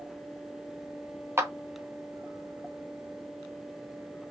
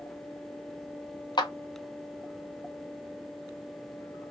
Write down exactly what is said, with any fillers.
(no speech)